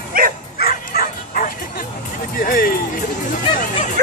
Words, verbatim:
Hey.